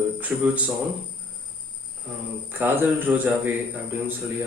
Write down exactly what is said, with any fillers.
tribute song காதல் ரோஜாவே அப்படின்னு சொல்லி